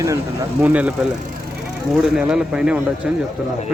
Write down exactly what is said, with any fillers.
మూడు నెలల పిల్ల మూడు నెలల పైనే ఉండొచ్చు అని చెప్తున్నారు.